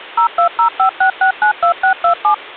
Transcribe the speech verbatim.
(no speech)